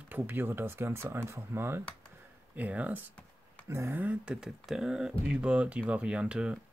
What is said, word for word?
probiere das Ganze einfach mal erst äh, da, da, da, über die Variante